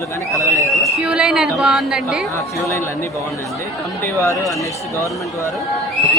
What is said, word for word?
Queue line అది బాగుందండి. Queue లైన్లు అన్ని బాగున్నాయండి. కమిటీ వారు నెక్స్ట్ గవర్నమెంట్ వారు